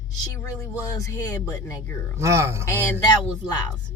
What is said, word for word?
she really was headbutting that girl. Ah, and man. That was lousy.